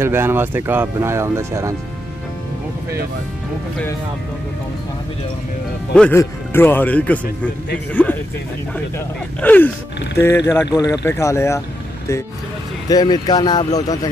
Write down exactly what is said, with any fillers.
बहन वास्ते का बनाया होंगे शहर डरा रही कसम ते जरा गोलगप्पे खा लिया ते उम्मीद करना ब्लॉग तो